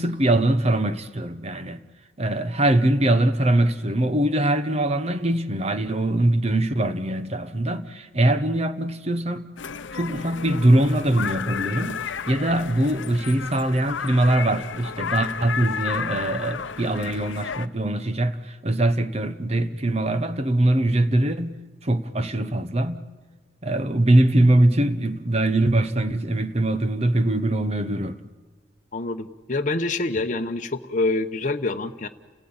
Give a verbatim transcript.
sık bir alanı taramak istiyorum yani. Ee, her gün bir alanı taramak istiyorum. O uydu her gün o alandan geçmiyor. Haliyle onun bir dönüşü var dünya etrafında. Eğer bunu yapmak istiyorsam çok ufak bir drone'la da bunu yapabilirim. Ya da bu şeyi sağlayan firmalar var. İşte daha hızlı e, bir alana yoğunlaşmak, yoğunlaşacak özel sektörde firmalar var. Tabii bunların ücretleri çok aşırı fazla. E, benim firmam için daha yeni başlangıç emekleme adımında pek uygun olmayabilir o. Anladım. Ya bence şey ya yani hani çok e, güzel bir alan. Yani